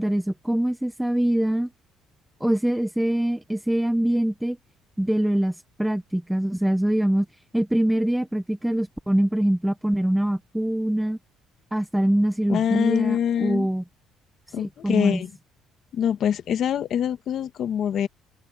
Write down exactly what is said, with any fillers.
eso, cómo es esa vida o ese, ese, ese ambiente de lo de las prácticas. O sea, eso digamos, el primer día de prácticas los ponen, por ejemplo, a poner una vacuna, a estar en una cirugía Ah, o sí, ok. ¿cómo es? No, pues esas, esas cosas como de